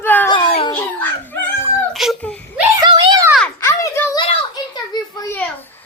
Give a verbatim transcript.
So Elon, I'm gonna do a little interview for you.